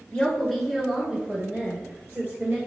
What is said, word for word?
The yoke will be here long before the men, since the men